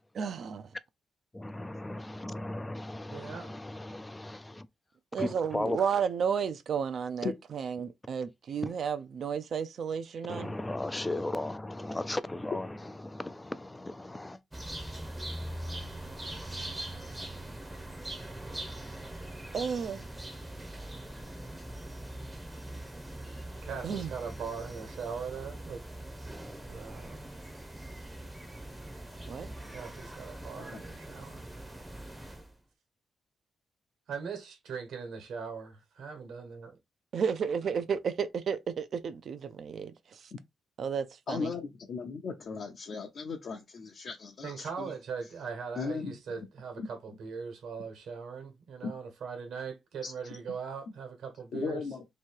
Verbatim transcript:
There's a People follow. lot of noise going on there, Kang. Uh, do you have noise isolation on? Oh shit! Hold on. My truck is on. Oh. Cassie's got a bar in the shower there. With, uh, what? Cassie's got a bar in the shower. I miss drinking in the shower. I haven't done that. Due to my age. Oh, that's funny. I learned in America, actually. I'd never drank in the shower. In college, I, I had I used to have a couple beers while I was showering, you know, on a Friday night, getting ready to go out, have a couple beers.